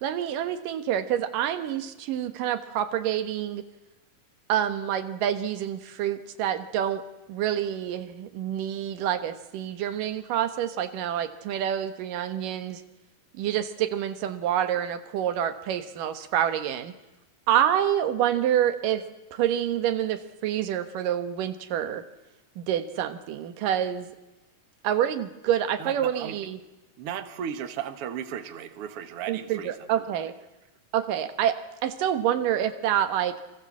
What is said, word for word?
Let me let me think here, because I'm used to kind of propagating um, like veggies and fruits that don't really need like a seed germinating process. Like, you know, like tomatoes, green onions, you just stick them in some water in a cool, dark place and they'll sprout again. I wonder if putting them in the freezer for the winter did something, because a really good, I feel like a really... Not freezer, so I'm sorry, refrigerate, refrigerate, I didn't freeze them. Okay, okay, I, I still wonder if that, like,